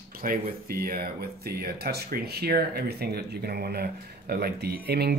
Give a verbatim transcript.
play with the uh, with the uh, touchscreen here. Everything that you're gonna want to uh, like the aiming